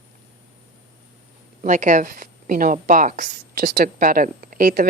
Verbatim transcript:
like a, you know, a box, just about an eighth of